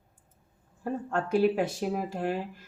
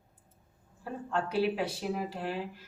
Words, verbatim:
है ना, आपके लिए पैशनेट है,